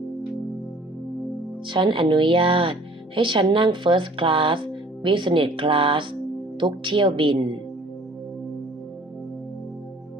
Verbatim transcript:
ฉันอนุญาตให้ฉันนั่ง First Class Business Class ทุกเที่ยวบิน